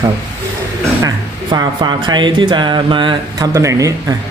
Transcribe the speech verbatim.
ครับอ่ะฝากฝากใครที่จะมาทำตำแหน่งนี้อ่ะ